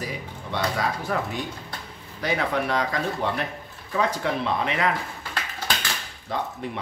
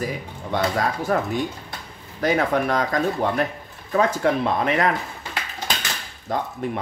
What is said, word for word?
dễ và giá cũng rất hợp lý. Đây là phần can nước của ấm đây, các bác chỉ cần mở này ra đó, mình mở